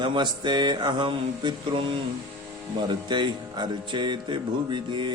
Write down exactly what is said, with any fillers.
नमस्ते अहं पितॄन् मर्त्यैः अर्चेते भुवि।